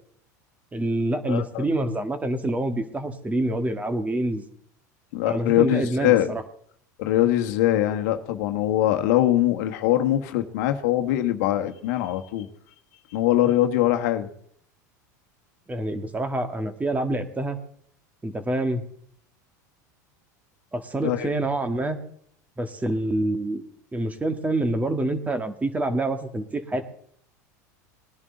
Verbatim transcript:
ال- لا الستريمرز عامة، الناس اللي هم بيفتحوا ستريم يقعدوا يلعبوا جيمز، لا، انا بشوف ان رياضي ده ادمان ازاي؟ الصراحة. الرياضي ازاي يعني؟ لا طبعا، هو لو م- الحوار مفرط معاه فهو بيقلب على ادمان على طول، ان هو لا رياضي ولا حاجه. يعني بصراحة انا في العاب لعبتها، انت فاهم، اثرت فيا ايوه. نوعا ما. بس ال- المشكلة انت فاهم ان برضه ان انت لما بتيجي تلعب لعبة مثلا انت بتسيب حياتك